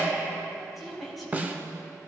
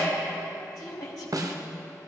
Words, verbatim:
Damn it.